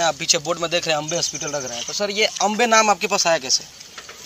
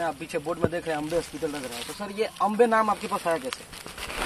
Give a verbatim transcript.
आप पीछे बोर्ड में देख रहे हैं अम्बे हॉस्पिटल लग रहा है, तो सर ये अम्बे नाम आपके पास आया कैसे?